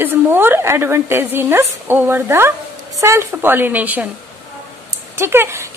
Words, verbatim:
is more advantageous over the self pollination. ठीक है,